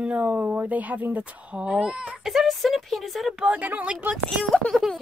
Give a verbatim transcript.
No, are they having the talk? Is that a centipede? Is that a bug? I don't like bugs. Ew.